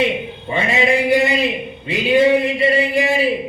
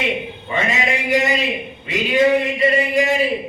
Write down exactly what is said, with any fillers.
కొనడం కానీ వీడియో ఇచ్చడం కానీ